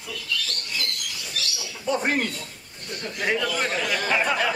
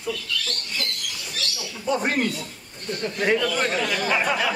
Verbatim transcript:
Of wie niet? Nee, dat lukt niet.